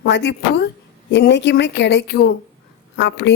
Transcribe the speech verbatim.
மதிப்பு என்றைக்குமே கிடைக்கும் அப்படி